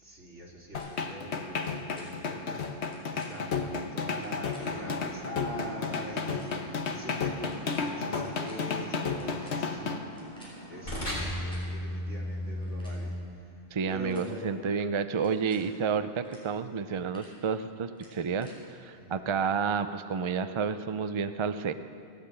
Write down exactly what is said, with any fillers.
Sí, eso sí ocurrió. Definitivamente no lo vale. Sí, amigo, se siente bien gacho. Oye, y si ahorita que estamos mencionando todas estas pizzerías, acá, pues como ya sabes, somos bien salseros.